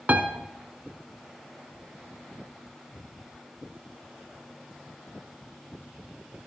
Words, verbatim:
(no speech)